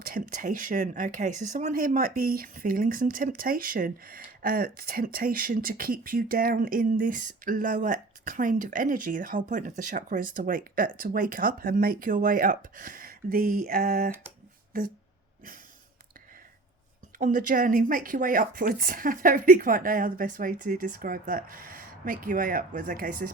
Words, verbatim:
Temptation. Okay, so someone here might be feeling some temptation. Uh, temptation to keep you down in this lower kind of energy. The whole point of the chakra is to wake uh, to wake up and make your way up the uh, the on the journey. Make your way upwards. I don't really quite know how the best way to describe that. Make your way upwards. Okay, so